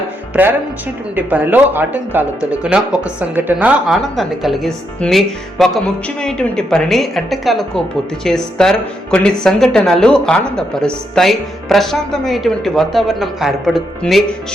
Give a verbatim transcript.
ప్రారంభించినటువంటి పనిలో ఆటంకాలు తొలగిన ఒక సంఘటన ఆనందాన్ని కలిగిస్తుంది. ఒక ముఖ్యమైనటువంటి పనిని ఎట్టకాలకు పూర్తి చేస్తారు. కొన్ని సంఘటనలు ఆనందపరుస్తాయి. ప్రశాంతమైనటువంటి వాతావరణం ఏర్పడుతుంది.